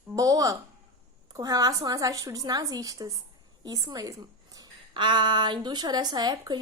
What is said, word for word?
boa com relação às atitudes nazistas. Isso mesmo. A indústria dessa época